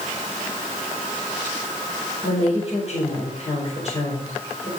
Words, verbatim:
When Lady Georgiana and Count returned,